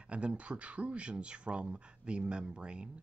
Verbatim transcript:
and then protrusions from the membrane